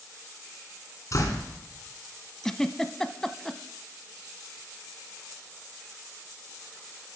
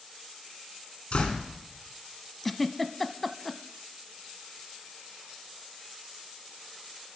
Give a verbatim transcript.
(no speech)